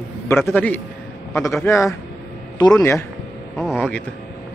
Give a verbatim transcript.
Berarti tadi pantografnya turun ya? Oh gitu.